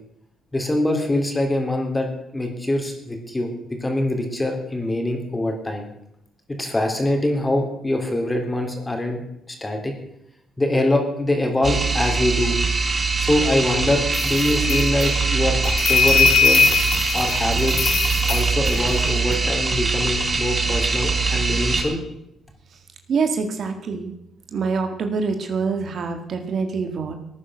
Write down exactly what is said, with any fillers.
December feels like a month that matures with you, becoming richer in meaning over time. It's fascinating how your favorite months aren't static, they, elo- they evolve as we do. So I wonder, do you feel like your October rituals or habits also evolve over time, becoming more personal and meaningful? Yes, exactly. My October rituals have definitely evolved.